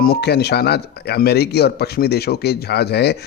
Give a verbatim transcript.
मुख्य निशाना अमेरिकी और पश्चिमी देशों के जहाज हैं।